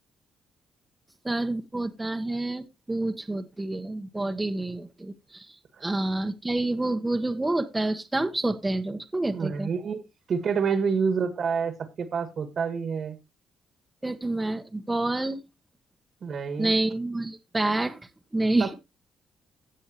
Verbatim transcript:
Sir होता है, पूंछ होती है, बॉडी नहीं होती। आ, क्या ये वो वो जो वो होता है, स्टम्प्स होते हैं जो, उसको कहते हैं क्या? नहीं, क्रिकेट मैच में यूज होता है, सबके पास होता भी है। क्रिकेट में बॉल? नहीं। नहीं। बैट? नहीं। सब